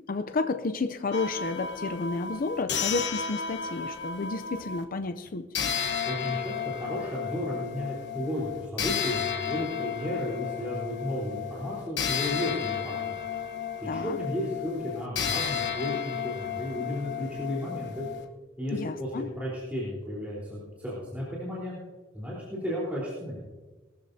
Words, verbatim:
А вот как отличить хороший адаптированный обзор от поверхностной статьи, чтобы действительно понять суть? Очень часто хороший обзор объясняет логику событий, приводит примеры или связывает новую информацию с уже известными фактами. Еще в Так, нем есть ссылки на важные источники, где выделены ключевые моменты. И если ясно. после прочтения появляется целостное понимание, значит материал качественный.